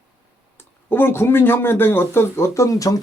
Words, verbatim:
이번 국민혁명당이 어떤 어떤 정치